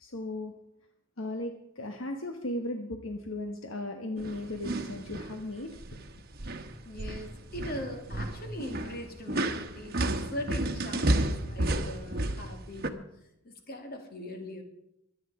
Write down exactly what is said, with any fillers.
So, uh, like, uh, has your favorite book influenced uh, any major decisions you have made? Yes, it uh, actually encouraged me to take certain chances I uh, have been scared of earlier.